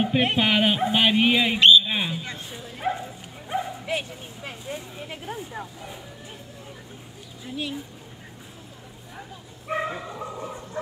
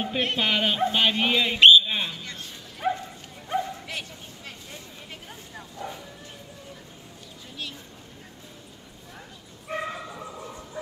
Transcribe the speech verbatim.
Prepara Maria e Guará. Vem, Juninho, vem. Ele, ele é grandão. Juninho.